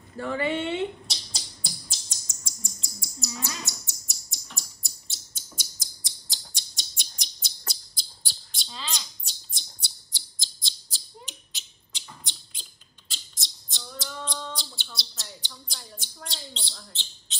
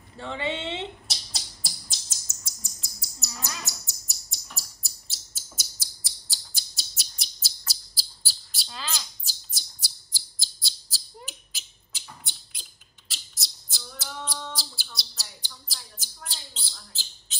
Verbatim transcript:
Đồ đi. Đồ luôn, một không xài, không xài lần xoay một ở